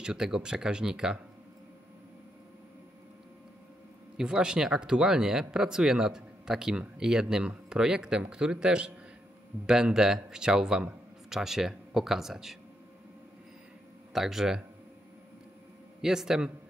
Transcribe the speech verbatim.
tego przekaźnika. I właśnie aktualnie pracuję nad takim jednym projektem, który też będę chciał Wam w czasie pokazać. Także jestem